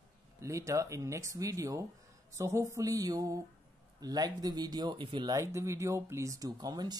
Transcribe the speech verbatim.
later in next video. So hopefully you like the video. If you like the video, please do comment.